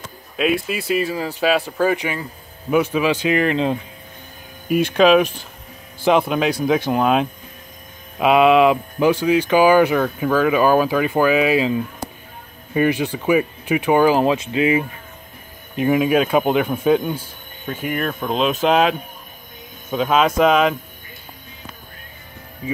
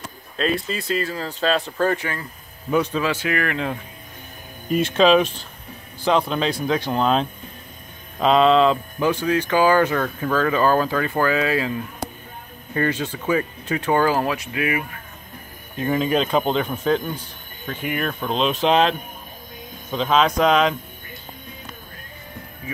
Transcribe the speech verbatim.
A C season is fast approaching. Most of us here in the East Coast, south of the Mason-Dixon line. Uh, most of these cars are converted to R one thirty-four A, and here's just a quick tutorial on what to do. You're going to get a couple different fittings for here, for the low side, for the high side.